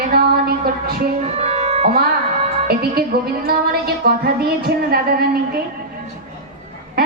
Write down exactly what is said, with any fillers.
বেদনানি করছে। ওমা, এদিকে গোবিন্দ মানে যে কথা দিয়েছেন রাধা রানীকে,